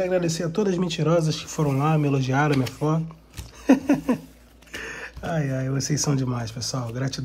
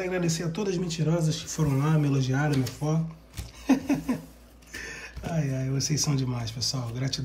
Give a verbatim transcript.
Agradecer a todas as mentirosas que foram lá, me elogiaram, me foram. Ai, ai, vocês são demais, pessoal. Gratidão.